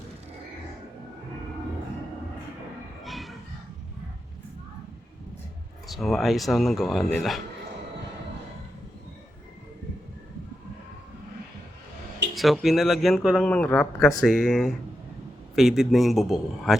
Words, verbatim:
So maayos naman ng gawa nila. So pinalagyan ko lang ng wrap kasi faded na yung bubong. At